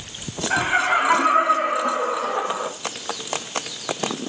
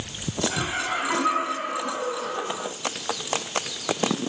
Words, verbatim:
(no speech)